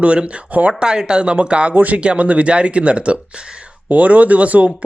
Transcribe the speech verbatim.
വരും ഹോട്ടായിട്ട് അത് നമുക്ക് ആഘോഷിക്കാമെന്ന് വിചാരിക്കുന്നിടത്ത് ഓരോ ദിവസവും